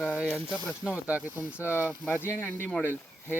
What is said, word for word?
यांचा प्रश्न होता की तुमचं भाजी आणि अंडी मॉडेल हे